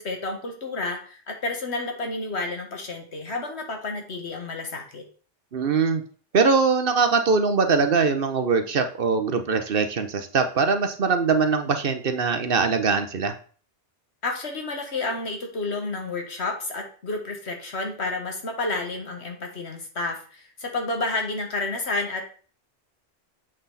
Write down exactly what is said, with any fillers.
respeto ang kultura at personal na paniniwala ng pasyente habang napapanatili ang malasakit. Hmm, pero nakakatulong ba talaga yung mga workshop o group reflection sa staff para mas maramdaman ng pasyente na inaalagaan sila? Actually, malaki ang naitutulong ng workshops at group reflection para mas mapalalim ang empathy ng staff sa pagbabahagi ng karanasan at